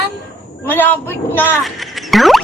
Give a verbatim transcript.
Malapit na.